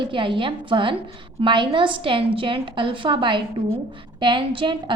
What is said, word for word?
क्या आई है one minus tangent alpha by two tangent